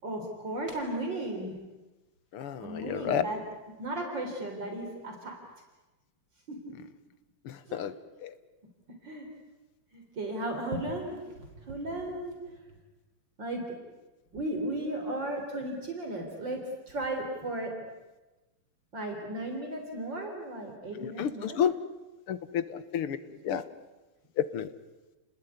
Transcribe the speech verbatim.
Of course, I'm winning. Oh, I'm you're winning. right. That's not a question, that is a fact. Okay. Okay, how, how long? How long? Like, we we are twenty-two minutes. Let's try for like nine minutes more, like eight minutes Mm, That's more. good. I can complete uh, three minutes. Yeah, definitely.